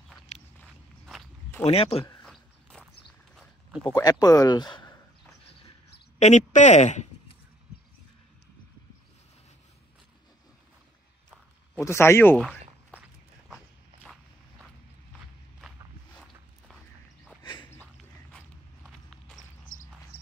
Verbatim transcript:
Oh, ni apa? Ni pokok apple. Eh, ni pear. Oh, tu sayur.